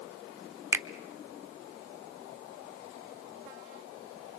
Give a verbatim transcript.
(no speech)